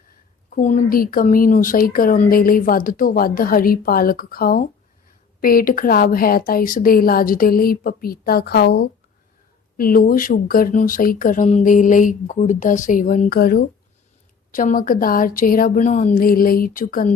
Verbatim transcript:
ਖੂਨ ਦੀ ਕਮੀ ਨੂੰ ਸਹੀ ਕਰਨ ਦੇ ਲਈ ਵੱਧ ਤੋਂ ਵੱਧ ਹਰੀ ਪਾਲਕ ਖਾਓ। ਪੇਟ ਖਰਾਬ ਹੈ ਤਾਂ ਇਸ ਦੇ ਇਲਾਜ ਦੇ ਲਈ ਪਪੀਤਾ ਖਾਓ। ਲੋ ਸ਼ੂਗਰ ਨੂੰ ਸਹੀ ਕਰਨ ਦੇ ਲਈ ਗੁੜ ਦਾ ਸੇਵਨ ਕਰੋ। ਚਮਕਦਾਰ ਚਿਹਰਾ ਬਣਾਉਣ ਦੇ ਲਈ ਚੁਕੰਦਰ